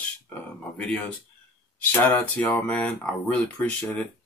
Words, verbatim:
uh, my videos. Shout out to y'all, man. I really appreciate it.